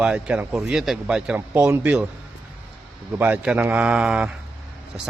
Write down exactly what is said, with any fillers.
Bayad ka ng kuryente, bayad ka ng phone bill, bayad ka ng uh,